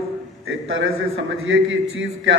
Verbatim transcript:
एक तरह से समझिए कि चीज क्या